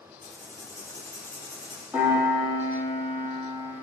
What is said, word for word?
(no speech)